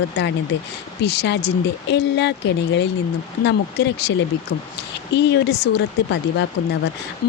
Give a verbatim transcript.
സുഹൃത്താണിത്. പിശാചിൻ്റെ എല്ലാ കെണികളിൽ നിന്നും നമുക്ക് രക്ഷ ലഭിക്കും. ഈ ഒരു സൂറത്ത് പതിവാക്കുന്നവർ